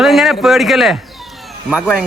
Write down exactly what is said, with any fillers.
ഇങ്ങനെ പേടിക്കല്ലേ?